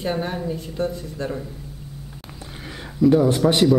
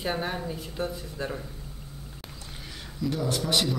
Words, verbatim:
профессиональной ситуации здоровья. Да, спасибо.